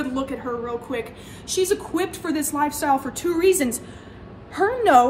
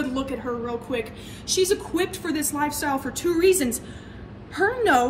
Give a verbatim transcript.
Look at her real quick. She's equipped for this lifestyle for two reasons. Her nose